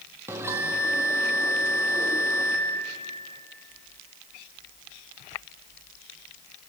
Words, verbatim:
(no speech)